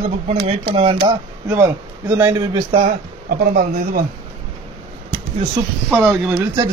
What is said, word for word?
Book பண்ணி wait பண்ண வேண்டாம். இது பாருங்க, இது நைன்டி ருபீஸ் தான். அப்புறம் பாருங்க, இது பாருங்க, இது சூப்பரா இருக்கு. விரிச்சா